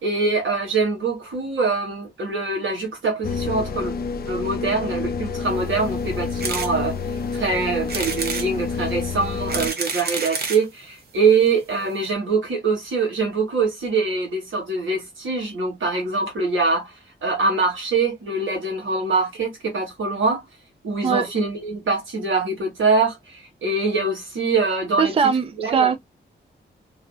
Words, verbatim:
Et heu, j'aime beaucoup, hem, le la juxtaposition entre le moderne, le ultra-moderne, donc les bâtiments, heu, très très les buildings très récents, heu, de verre et d'acier et heu, mais j'aime beaucoup aussi, heu, j'aime beaucoup aussi les les sortes de vestiges. Donc par exemple, il y a, heu, un marché, le Leadenhall Market, qui est pas trop loin, où ils ont Ouais. filmé une partie de Harry Potter et il y a aussi, heu, dans Ça, les c'est petites un c'est un ruelles